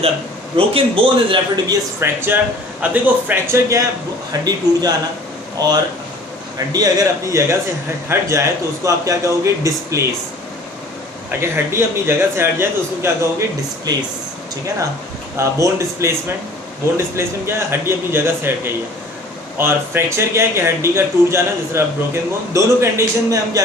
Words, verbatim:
The broken bone is referred to be as fracture. अब देखो fracture क्या है, हड्डी टूट जाना, और हड्डी अगर अपनी जगह से हट जाए तो उसको आप क्या कहोगे, डिस्प्लेस। अगर हड्डी अपनी जगह से हट जाए तो उसको क्या कहोगे, डिस्प्लेस, ठीक है ना। बोन डिस्प्लेसमेंट, बोन डिस्प्लेसमेंट क्या है, हड्डी अपनी जगह से हट गई है, और फ्रैक्चर क्या है कि हड्डी का टूट जाना, जिस तरह ब्रोकन बोन। दोनों कंडीशन में हम क्या